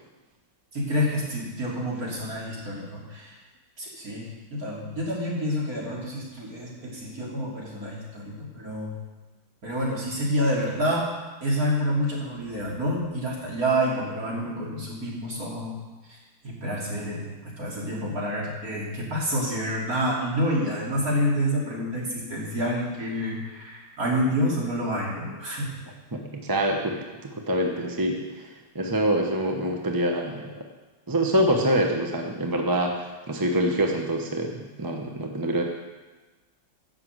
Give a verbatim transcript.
¿Sí crees que existió como personaje histórico? Sí, sí, yo, tam- yo también pienso que de pronto sí estu- es- existió como personaje histórico, pero, pero bueno, sí sería de verdad, esa es una mucha mejor idea, ¿no? Ir hasta allá y comprobarlo con sus mismos ojos y esperarse pues todo ese tiempo para ver qué, qué pasó, si de verdad, y no, y además salir de esa pregunta existencial que ¿hay un Dios o no lo hay, no? Claro, ju- justamente, sí. Eso, eso me gustaría, so- solo por saber, o sea, en verdad no soy religioso, entonces no, no, no creo